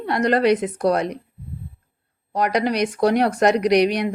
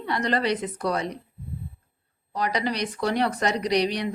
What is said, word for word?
అందులో వేసేసుకోవాలి. వాటర్ని వేసుకొని ఒకసారి గ్రేవీ అంతా